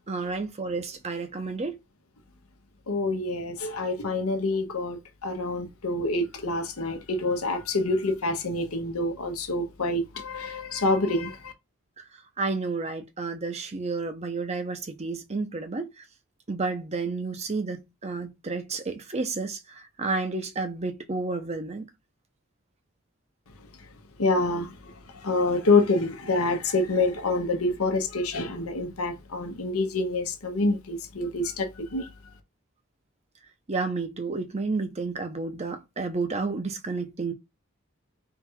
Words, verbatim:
uh, Rainforest I recommended. Oh, yes, I finally got around to it last night. It was absolutely fascinating, though also quite sobering. I know, right? Uh, the sheer biodiversity is incredible, but then you see the uh, threats it faces, and it's a bit overwhelming. Yeah, uh, totally. That segment on the deforestation and the impact on indigenous communities really stuck with me. Yeah, me too. It made me think about the about how disconnecting